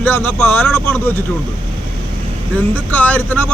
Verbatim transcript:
എന്നാ പാലവിടെ പണിത് വെച്ചിട്ടുണ്ട്. എന്ത് കാര്യത്തിനാ